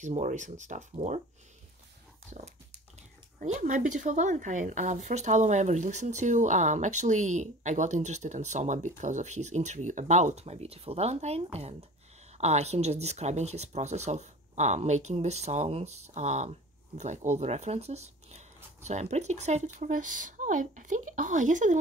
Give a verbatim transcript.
his more recent stuff more. So, and yeah, My Beautiful Valentine, uh, the first album I ever listened to. Um, actually, I got interested in Soma because of his interview about My Beautiful Valentine, and uh, him just describing his process of uh, making these songs, um, with like all the references. So I'm pretty excited for this. Oh, I, I think, oh, I guess I didn't